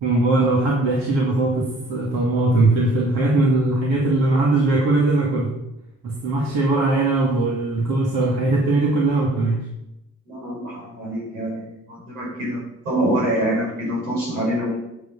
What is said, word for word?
ممبار لو حد يحشي لي بطاطس، طماطم، فلفل، حاجات من الحاجات اللي محدش بياكلها دي انا اكلها. بس محشي ورق العنب والكوسه والحاجات التانية دي كلها ما باكلهاش. لا لا، حرام عليك يعني، قدامك كده طبق ورق عنب كده وتعصر عليه ليمون.